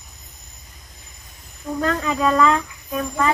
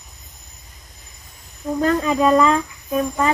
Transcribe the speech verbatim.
Rumah adalah tempat